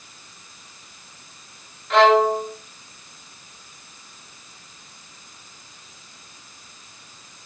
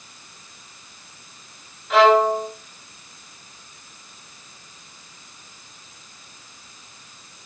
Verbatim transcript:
(no speech)